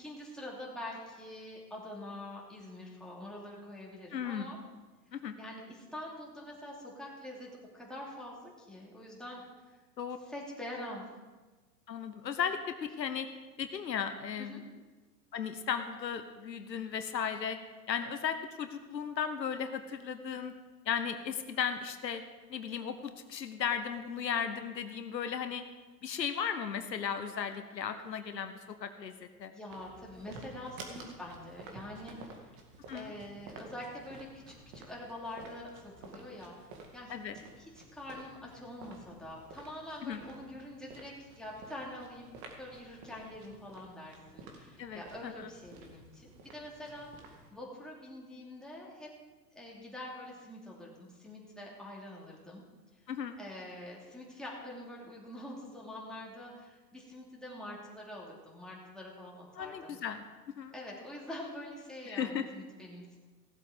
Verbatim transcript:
ikinci sırada belki Adana, İzmir falan oraları koyabilirim ama Hımm. Hı hı. yani İstanbul'da mesela sokak lezzeti o kadar fazla ki o yüzden Doğru. seç beğen al. Anladım. Özellikle peki, hani, dedin ya, Hı hı. emm, hani, İstanbul'da büyüdün vs. yani özellikle çocukluğundan böyle hatırladığın, yani eskiden, işte, ne bileyim, okul çıkışı giderdim, bunu yerdim dediğin, böyle, hani, bir şey var mı mesela özellikle aklına gelen bir sokak lezzeti? Ya, tabii mesela simit bence. Yani, Hı hı. eee, özellikle böyle küçük küçük arabalarda satılıyor ya, ya hiç Evet. hiç karnım aç olmasa da tamamen Hı böyle hı. onu görünce direkt "Ya, bir tane alayım, şöyle yürürken yerim." falan dersin. Ya, Evet. Hı öyle bir hı. şey benim için. Bir de mesela vapura bindiğimde hep, eee, gider böyle simit alırdım. Simit ve ayran alırdım. Hı hı. Eee, simit fiyatlarının böyle uygun olduğu zamanlarda bir simidi de martılara alırdım. Martılara falan A, ne atardım. güzel. Hı hı. Evet, o yüzden böyle şey yani simit benim için.